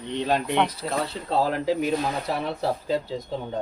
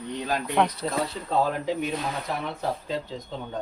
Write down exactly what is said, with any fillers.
ఇలాంటి కలెక్షన్ కావాలంటే మీరు మన ఛానల్ సబ్స్క్రైబ్ చేసుకొని ఉండాలి.